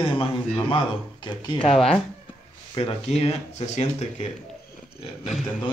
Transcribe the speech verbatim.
Tiene más inflamado sí. que aquí. Estaba. ¿eh? Pero aquí eh, se siente que eh, el tendón